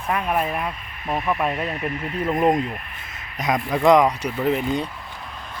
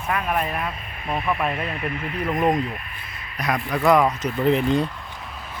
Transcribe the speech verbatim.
สร้างอะไรนะครับมองเข้าไปก็ยังเป็นพื้นที่โล่งๆอยู่นะครับแล้วก็จุดบริเวณนี้